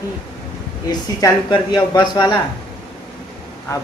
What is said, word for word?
AC चालू कर दिया बस वाला।